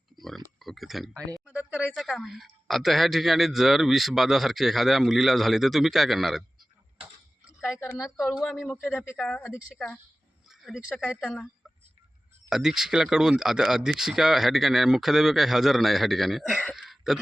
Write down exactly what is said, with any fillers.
बरं, okay, thank you. आणि मदत करायचं काम आहे. आता ह्या ठिकाणी जर विषबाधासारखे एखाद्या मुलीला झाले तर तुम्ही काय करणार आहेत? काय करणार कळवू आम्ही मुख्याध्यापिका अधीक्षिका अधीक्षक आहेत त्यांना. अधीक्षिकेला कळवून, आता अधीक्षिका ह्या ठिकाणी मुख्याध्यापिका हजर नाही ह्या ठिकाणी,